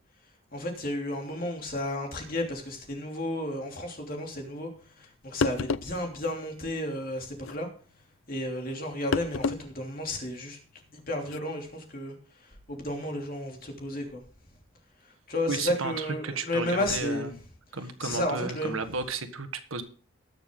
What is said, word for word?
En fait, il y a eu un moment où ça intriguait parce que c'était nouveau, euh, en France notamment c'était nouveau, donc ça avait bien bien monté euh, à cette époque-là, et euh, les gens regardaient, mais en fait au bout d'un moment c'est juste hyper violent, et je pense que au bout d'un moment les gens ont envie de se poser, quoi. Tu vois, oui, c'est c'est ça pas que un truc que tu peux le M M A, regarder c'est euh, comme, comme, c'est un ça, en peu, fait, comme le... la boxe et tout, tu te poses